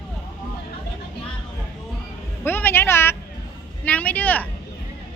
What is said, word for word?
เว้ยมันเป็นยังดอกนางไม่ดื้อ